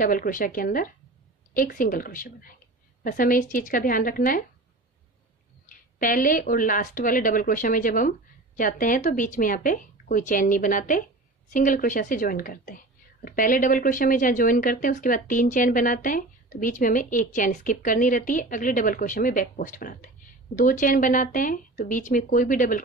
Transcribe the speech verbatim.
Double crochet के अंदर एक सिंगल क्रोशिया बनाएंगे। बस हमें इस चीज का ध्यान रखना है, पहले और लास्ट वाले डबल क्रोशिया में जब हम जाते हैं तो बीच में यहाँ पे कोई चेन नहीं बनाते, सिंगल क्रोशिया से ज्वाइन करते हैं। और पहले डबल क्रोशिया में जहाँ ज्वाइन करते हैं उसके बाद तीन चेन बनाते हैं, तो बीच में हमें एक चेन स्किप करनी रहती है, अगले डबल क्रोशिया में बैक पोस्ट बनाते हैं। दो चेन बनाते हैं तो बीच में कोई भी डबल